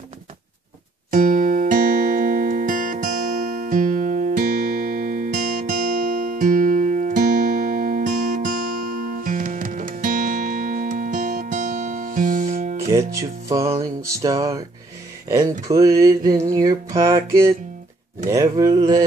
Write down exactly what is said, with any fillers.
Catch a falling star and put it in your pocket. Never let